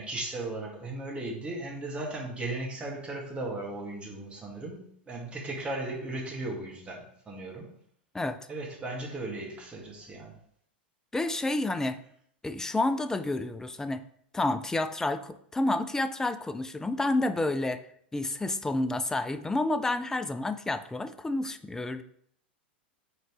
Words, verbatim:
kişisel olarak hem öyleydi hem de zaten geleneksel bir tarafı da var o oyunculuğun sanırım. Yani bir de tekrar edip üretiliyor bu yüzden sanıyorum. Evet. Evet bence de öyleydi kısacası yani. Ve şey hani e, şu anda da görüyoruz hani tamam tiyatral ko- tamam tiyatral konuşurum. Ben de böyle bir ses tonuna sahibim ama ben her zaman tiyatral konuşmuyorum.